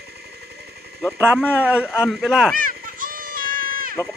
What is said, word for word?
รถตามอันเวลารถ